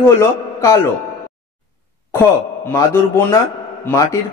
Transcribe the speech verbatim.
হলো কালো। খ মাদুর বোনা মাটির